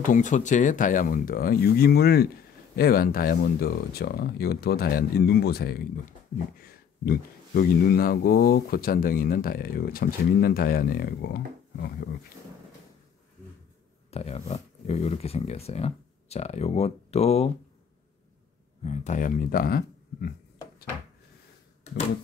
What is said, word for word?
동초체의 다이아몬드, 유기물에 의한 다이아몬드죠. 이것도 다이아몬드. 눈 보세요. 눈. 눈. 여기 눈하고 콧잔등이 있는 다이아. 이거 참 재밌는 다이아네요. 이거. 어, 이렇게. 다이아가 이렇게 생겼어요. 자, 요것도 다이아입니다. 음. 자, 요것